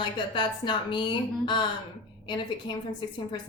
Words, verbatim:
like that that's not me. Mm-hmm. Um, and if it came from sixteen percent